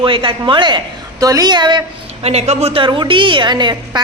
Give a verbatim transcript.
કોઈ કાંઈક મળે તો લઈ આવે અને કબૂતર ઉડી અને